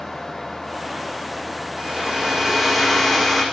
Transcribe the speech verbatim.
(no speech)